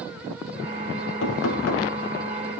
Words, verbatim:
(no speech)